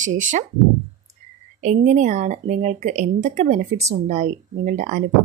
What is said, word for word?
ശേഷം എങ്ങനെയാണ് നിങ്ങൾക്ക് എന്തൊക്കെ ബെനിഫിറ്റ്സ് ഉണ്ടായി നിങ്ങളുടെ അനുഭവം